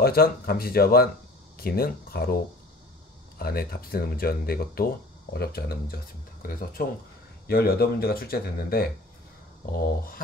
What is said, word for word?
허전 감시자반 기능 가로 안에 답 쓰는 문제였는데 이것도 어렵지 않은 문제였습니다. 그래서 총 열여덟 문제가 출제됐는데 어,